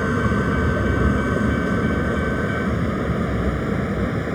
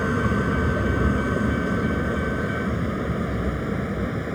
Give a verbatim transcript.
(no speech)